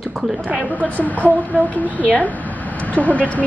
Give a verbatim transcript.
to cool it down. Okay, we've got some cold milk in here, two hundred